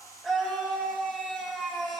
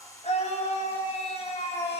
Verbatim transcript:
(no speech)